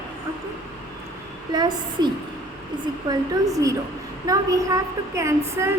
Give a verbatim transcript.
okay, plus C is equal to zero. Now we have to cancel